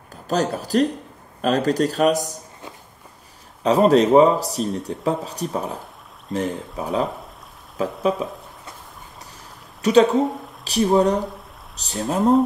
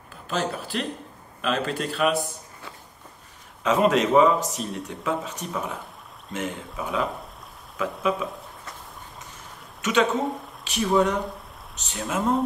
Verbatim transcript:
Papa est parti, a répété Crasse, avant d'aller voir s'il n'était pas parti par là. Mais par là, pas de papa. Tout à coup, qui voilà? C'est maman.